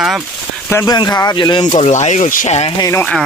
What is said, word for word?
ครับเพื่อนๆครับอย่าลืมกดไลค์กดแชร์ให้น้องอา